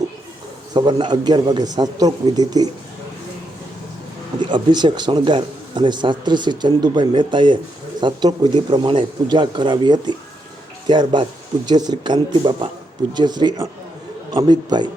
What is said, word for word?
સવારના અગિયાર વાગે શાસ્ત્રોક્ત વિધિથી અભિષેક શણગાર અને શાસ્ત્રી શ્રી ચંદુભાઈ મહેતાએ શાસ્ત્રોક્ત વિધિ પ્રમાણે પૂજા કરાવી હતી. ત્યારબાદ પૂજ્ય શ્રી કાંતિ બાપા, પૂજ્ય શ્રી અમિતભાઈ